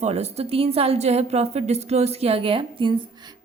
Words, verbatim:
Follows. तो तीन साल जो है प्रॉफिट डिस्क्लोज किया गया है, तीन